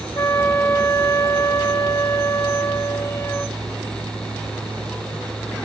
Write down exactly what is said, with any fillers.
(no speech)